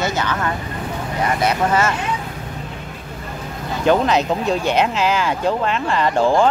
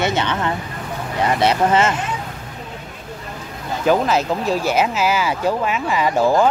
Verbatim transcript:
Cái nhỏ thôi. Dạ, đẹp quá ha. Chú này cũng vui vẻ nha, chú bán là đũa